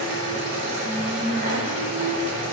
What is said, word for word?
Mhm.